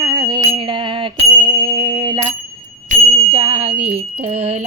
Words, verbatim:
वेळा केला तुझ्या विठ्ठला